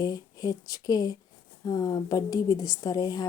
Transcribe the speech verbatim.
ಹೆಚ್ಚಿಗೆ ಬಡ್ಡಿ ವಿಧಿಸ್ತಾರೆ.